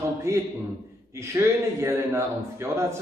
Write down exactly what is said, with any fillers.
Trompeten, die schöne Jelena und Fjodor